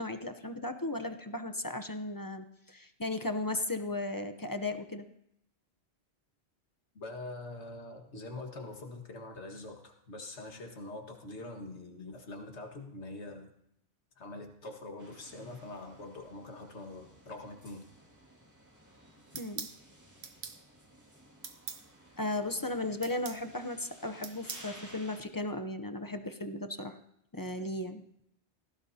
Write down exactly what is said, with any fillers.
نوعية الأفلام بتاعته ولا بتحب أحمد السقا عشان آه، يعني كممثل وكأداء وكده؟ بقى زي ما قلت انا بفضل كريم عبد العزيز اكتر، بس انا شايف ان هو تقديرا للافلام بتاعته ان هي عملت طفره برضه في السينما، فانا برضه ممكن احطه رقم اتنين. مم. آه بص، أنا بالنسبة لي أنا بحب أحمد السقا، بحبه في في فيلم أفريكانو أوي، يعني أنا بحب الفيلم ده بصراحة. آه ليه يعني.